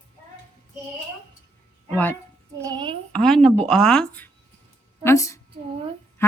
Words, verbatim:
What? Ah, nabuak? As